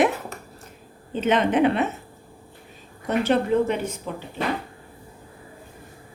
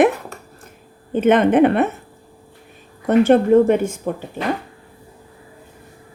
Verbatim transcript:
இதில் வந்து நம்ம கொஞ்சம் ப்ளூபெர்ரிஸ் போட்டுக்கலாம்.